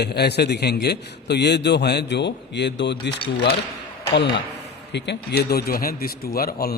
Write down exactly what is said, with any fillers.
ऐसे दिखेंगे। तो ये जो हैं जो ये दो दिस टू आर ऑल्ना, ठीक है, ये दो जो हैं दिस टू आर ऑल्ना।